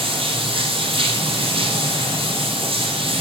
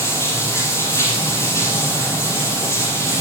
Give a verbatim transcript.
(no speech)